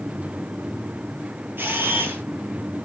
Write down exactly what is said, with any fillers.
(no speech)